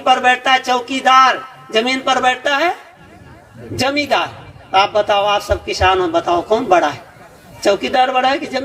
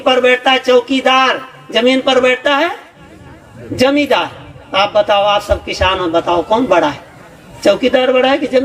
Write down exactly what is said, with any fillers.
पर बैठता है चौकीदार, जमीन पर बैठता है जमींदार। आप बताओ, आप सब किसान हो, बताओ कौन बड़ा है, चौकीदार बड़ा है कि जमींदार?